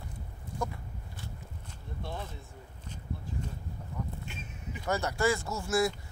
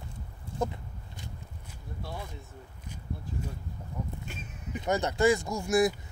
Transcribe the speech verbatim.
Hop. Że to on jest zły. On ci goni. Powiem tak, to jest główny